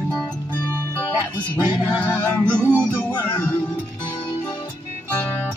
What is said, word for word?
That was when I ruled the world.